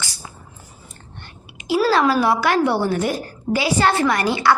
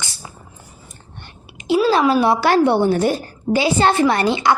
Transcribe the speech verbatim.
ഇന്ന് നമ്മൾ നോക്കാൻ പോകുന്നത് ദേശാഭിമാനി